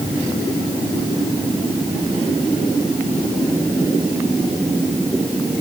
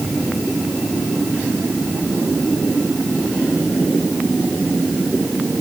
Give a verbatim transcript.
(no speech)